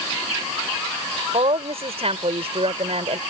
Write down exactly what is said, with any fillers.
Old Missus Temple used to recommend an